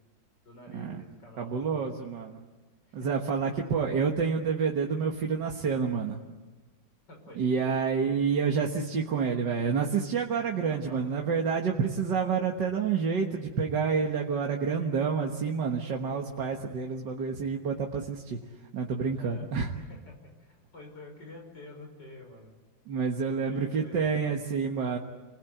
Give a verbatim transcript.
do nariz ah, dele ficava cabuloso, lá. Mano. Zé, falar que, pô, eu tenho o D V D do meu filho nascendo, mano. E aí eu já assisti com ele, velho. Eu não assisti agora grande, mano. Na verdade eu precisava era até dar um jeito de pegar ele agora grandão, assim, mano. Chamar os parceiros dele, os bagulhos assim e botar pra assistir. Não, tô brincando. Pois eu queria ter, eu não tenho, mano. Mas eu lembro que tem, assim, mano.